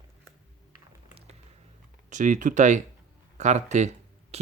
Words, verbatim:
Czyli tutaj karty